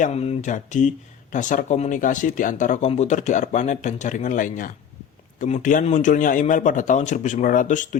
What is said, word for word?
yang menjadi dasar komunikasi di antara komputer di ARPANET dan jaringan lainnya. Kemudian munculnya email pada tahun seribu sembilan ratus tujuh